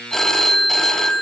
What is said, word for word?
(no speech)